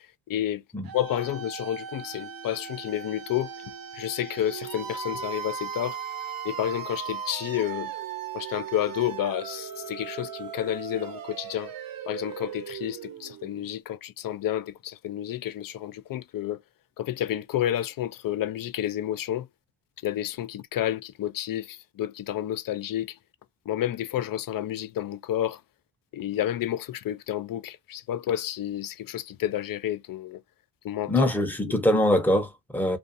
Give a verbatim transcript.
Et Mmh. moi, par exemple, je me suis rendu compte que c'est une passion qui m'est venue tôt. Je sais que certaines personnes, ça arrive assez tard. Et par exemple, quand j'étais petit, heu, quand j'étais un peu ado, bah, c'était quelque chose qui me canalisait dans mon quotidien. Par exemple, quand t'es triste, tu certaines musiques, quand tu te sens bien, tu écoutes certaines musiques. Et je me suis rendu compte que qu'en fait, il y avait une corrélation entre la musique et les émotions. Il y a des sons qui te calment, qui te motivent, d'autres qui te rendent nostalgique. Moi-même, des fois, je ressens la musique dans mon corps. Et il y a même des morceaux que je peux écouter en boucle. Je sais pas toi si c'est quelque chose qui t'aide à gérer ton, ton mental. Non, je je suis totalement d'accord. Heu